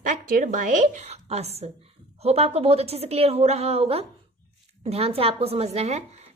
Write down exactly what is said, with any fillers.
Expected by us. Hope आपको बहुत अच्छे से क्लियर हो रहा होगा, ध्यान से आपको समझना है।